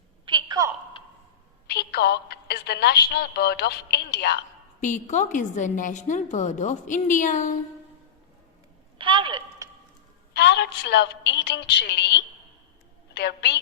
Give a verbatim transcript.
Peacock. Peacock is the national bird of India. Peacock is the national bird of India. Parrot. Parrots love eating chili. Their beak